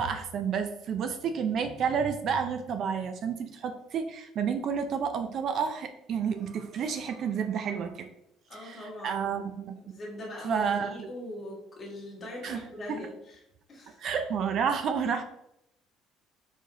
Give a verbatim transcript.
احسن. بس بصي كميه كالوريز بقى غير طبيعيه، عشان انت بتحطي ما بين كل طبقه وطبقه يعني بتفرشي حته زبده حلوه كده. اه طبعا. آم، زبدة ف بقى ودقيق والدايت راح في داهية. هو راح هو راح